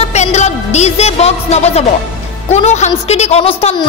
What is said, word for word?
পেণ্ডেলত DJ box নবজাব, কোনো সাংস্কৃতিক অনুষ্ঠান